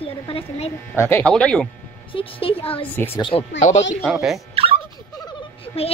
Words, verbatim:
Okay, how old are you? Six years old. Six years old. My How about you? Oh, okay.